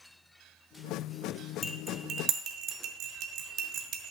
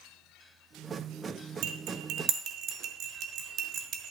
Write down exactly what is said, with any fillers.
(no speech)